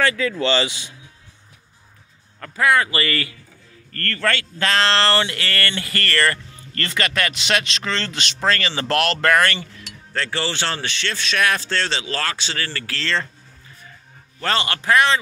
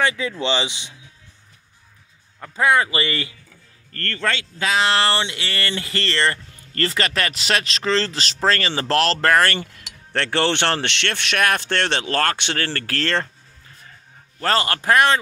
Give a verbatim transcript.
What I did was, apparently, you right down in here, you've got that set screw, the spring and the ball bearing that goes on the shift shaft there that locks it into gear. Well, apparently